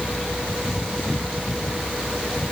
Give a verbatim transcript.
(no speech)